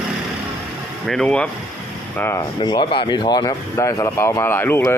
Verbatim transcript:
เมนูครับอ่าหนึ่งร้อยบาทมีทอนครับได้ซาลาเปามาหลายลูกเลย